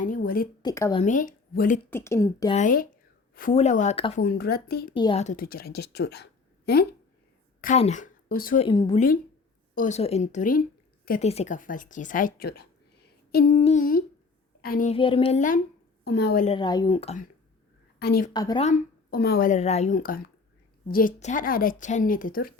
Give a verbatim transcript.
ani walitti qabamee walitti qindaa'ee fuula waaqa fuulduratti dhiyaatutu jira jechuudha. Eh? Kana osoo hin buliin osoo hin turiin gatii si kaffalchiisaa jechuudha. Inni aniif Hermeellaan omaa walirraayyuu hin qabnu. Aniif Abrahaam omaa walirraayyuu hin qabnu. Jechaa dhaadachaa inni turte